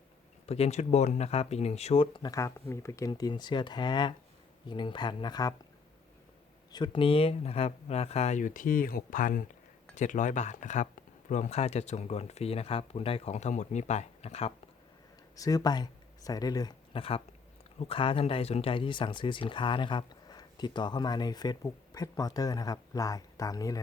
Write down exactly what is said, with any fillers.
ประเก็นชุดบนนะครับอีกหนึ่งชุดนะครับมีประเก็นตีนเสื้อแท้อีกหนึ่งแผ่นนะครับชุดนี้นะครับราคาอยู่ที่ หกพันเจ็ดร้อย บาทนะครับรวมค่าจัดส่งด่วนฟรีนะครับคุณได้ของทั้งหมดนี้ไปนะครับซื้อไปใส่ได้เลยนะครับลูกค้าท่านใดสนใจที่สั่งซื้อสินค้านะครับติดต่อเข้ามาใน Facebook เพชรมอเตอร์นะครับไลน์ตามนี้เลย